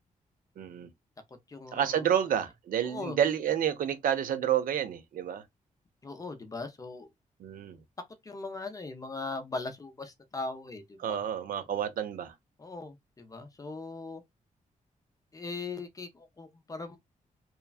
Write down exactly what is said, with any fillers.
Mm. Takot yung Tsaka sa droga, dahil oo. dahil ano, eh, konektado sa droga 'yan, eh, 'di ba? Oo, 'di ba? So, Hmm. takot yung mga ano, eh, mga balasubas na tao, eh, 'di ba? Oo, mga kawatan ba? Oo, 'di ba? So eh, kay kukumpara mo